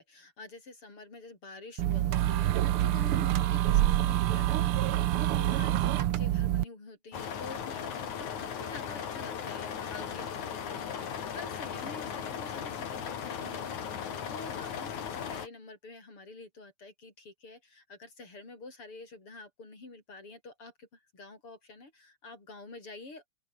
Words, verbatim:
अ, जैसे समर में जैसे बारिश हुआ करती है ना, तो हमारे यहाँ पे जैसे होती है ना, तो अ, ऐसे कच्चे घर बने हुए होते हैं, तो मतलब काफ़ी अच्छा लगता है वहाँ के लोगों को। और सिटी में जैसे देखो सारी सुविधाएँ उपलब्ध हैं, तो अ, सबसे पहले नंबर पे हमारे लिए तो आता है कि ठीक है, अगर शहर में वो सारी सुविधाएँ आपको नहीं मिल पा रही हैं, तो आपके पास गाँव का ऑप्शन है, आप गाँव में जाइए